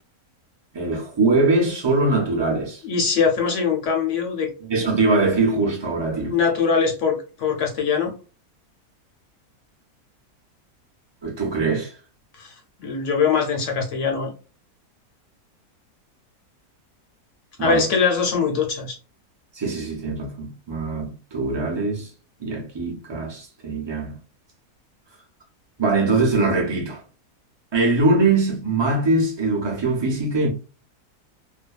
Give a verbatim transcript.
El jueves solo naturales. Y si hacemos ahí un cambio de Eso te iba a decir justo ahora, tío. naturales por, por castellano, ¿Tú crees? yo veo más densa castellano, ¿eh? A ver, es Vale. que las dos son muy tochas. Sí, sí, sí, tienes razón. Naturales y aquí castellano. Vale, entonces te lo repito. El lunes, mates, educación física y